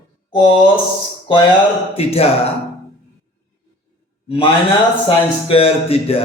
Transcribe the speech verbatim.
cos square theta minus sine square theta